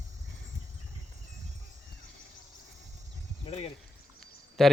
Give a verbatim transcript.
तयारी